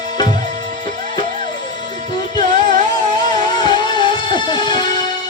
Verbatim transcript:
(no speech)